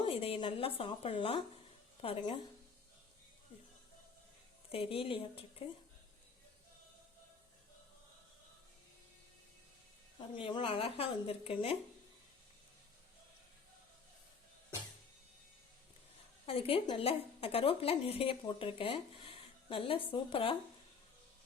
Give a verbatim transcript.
இதை நல்லா சாப்பிடலாம். பாருங்கள், தெரியலையாட்டிருக்கு. பாருங்கள் எவ்வளோ அழகாக வந்திருக்குன்னு. அதுக்கு நல்ல கருவேப்பிலை நிறைய போட்டிருக்கேன். நல்ல சூப்பராக